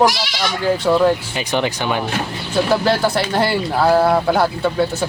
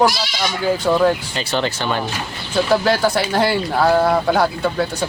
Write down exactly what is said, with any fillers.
Porga at saka mag-Exorex. Exorex naman. Sa tableta sa inahin, uh, kalahating tableta sa